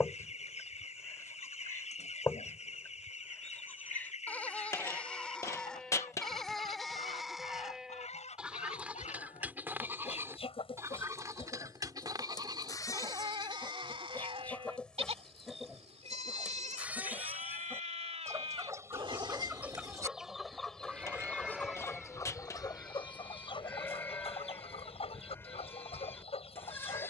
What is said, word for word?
(no speech)